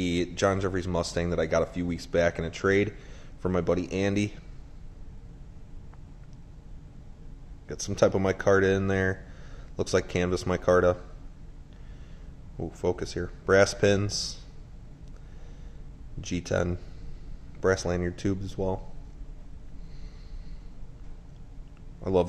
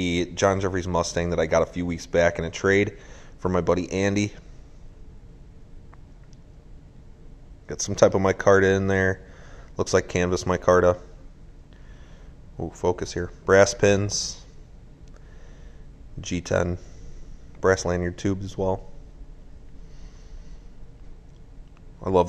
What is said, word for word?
The John Jefferies Mustang that I got a few weeks back in a trade from my buddy Andy. Got some type of micarta in there. Looks like canvas micarta. Ooh, focus here. Brass pins. G ten. Brass lanyard tubes as well. I love